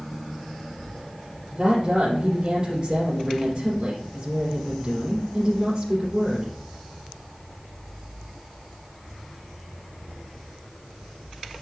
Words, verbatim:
That done, he began to examine the ring intently, as Mary had been doing, and did not speak a word.